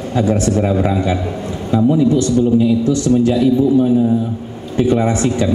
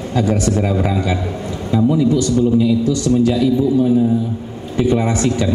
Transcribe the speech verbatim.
agar segera berangkat. Namun Ibu sebelumnya itu semenjak Ibu mendeklarasikan